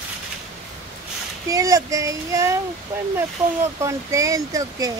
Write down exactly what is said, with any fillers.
Si es lo que yo pues me pongo contento que